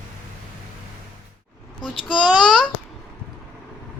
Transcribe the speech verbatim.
পুচকো